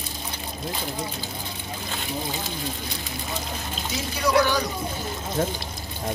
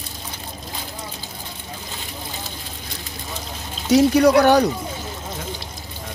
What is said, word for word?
तीन किलो करा लो।